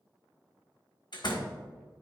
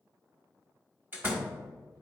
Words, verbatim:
(no speech)